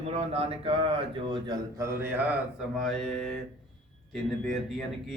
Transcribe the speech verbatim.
ਮਰੋ ਨਾਨਕਾ ਜੋ ਜਲ ਥਲ ਰਿਹਾ ਸਮਾਏ ਤਿੰਨ ਬੇਦੀਆਂ ਕੀ